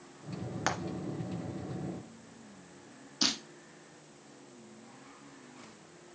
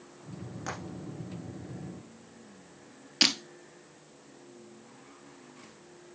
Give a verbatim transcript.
(no speech)